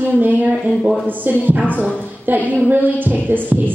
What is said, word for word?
Mayor and board, the city council, that you really take this case